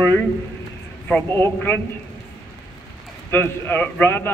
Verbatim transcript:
Crew from Auckland. There's a run